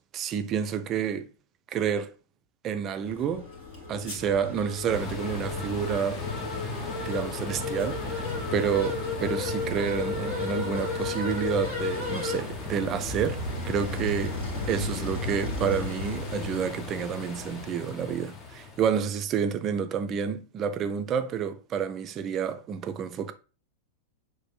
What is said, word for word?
sí pienso que creer en algo, así sea, no necesariamente como una figura, digamos, celestial, pero, pero sí creer en, en- en alguna posibilidad de, no sé, del hacer, creo que eso es lo que para mí ayuda a que tenga también sentido la vida. Igual no sé si estoy entendiendo también la pregunta, pero para mí sería un poco enfocado.